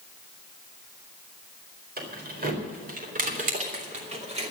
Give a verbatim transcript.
(no speech)